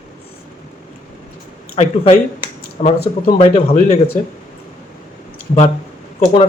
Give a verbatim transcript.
একটু খাই। আমার কাছে প্রথম বাইটে ভালোই লেগেছে, বাট কোকোনাট